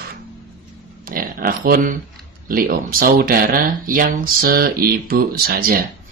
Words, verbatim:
Ya, akhun li'um, saudara yang seibu saja.